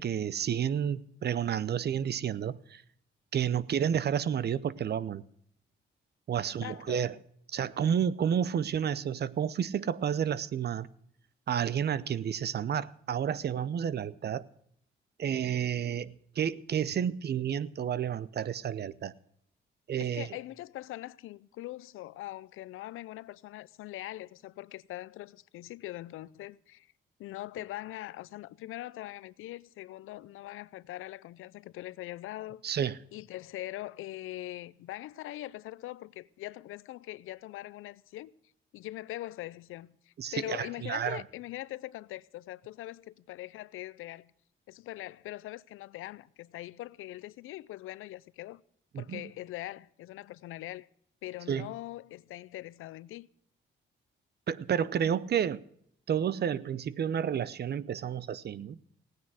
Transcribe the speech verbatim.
que siguen pregonando, siguen diciendo que no quieren dejar a su marido porque lo aman, o a su Exacto. mujer. O sea, ¿cómo, cómo funciona eso? O sea, ¿cómo fuiste capaz de lastimar a alguien a quien dices amar? Ahora, si hablamos de lealtad, eh, ¿qué, qué sentimiento va a levantar esa lealtad? Es que hay Eh, muchas personas que incluso, aunque no amen a una persona, son leales, o sea, porque está dentro de sus principios, entonces no te van a, o sea, no- primero no te van a mentir, segundo, no van a faltar a la confianza que tú les hayas dado, sí, y tercero, eh, van a estar ahí a pesar de todo porque ya to- es como que ya tomaron una decisión y yo me pego a esa decisión. sí, Pero ah, imagínate, claro. imagínate ese contexto, o sea, tú sabes que tu pareja te es leal, es súper leal, pero sabes que no te ama, que está ahí porque él decidió y pues bueno, ya se quedó, Ujú, porque es leal, es una persona leal, pero sí. no está interesado en ti. Pe- Pero creo que todos al principio de una relación empezamos así, ¿no?